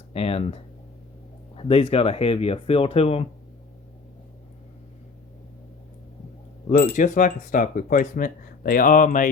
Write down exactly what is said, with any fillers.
and these got a heavier feel to them. Looks just like a stock replacement. They all made